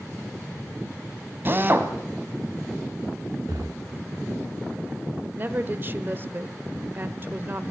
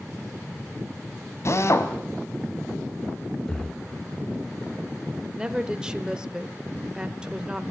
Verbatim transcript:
Never did she, Lisbeth. That was not